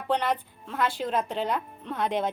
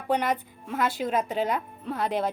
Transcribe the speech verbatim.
आपण आज महाशिवरात्रीला महादेवाची